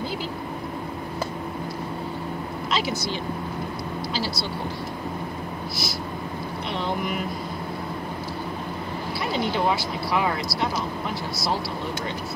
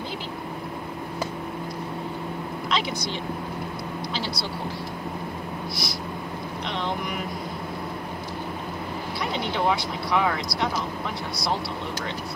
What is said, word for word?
Maybe. I can see it. And it's so cold. Um, I kind of need to wash my car. It's got a bunch of salt all over it.